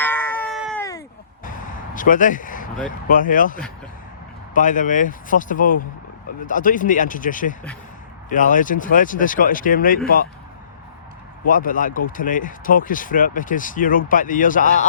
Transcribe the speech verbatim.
Squiddy, right. We're here. By the way, first of all, I don't even need to introduce you. You're a legend, legend of the Scottish game, right? But what about that goal tonight? Talk us through it, because you rolled back the years. I,